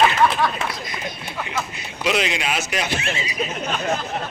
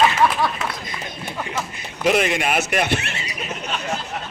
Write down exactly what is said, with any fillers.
बरोबर आहे का नाही? आज काय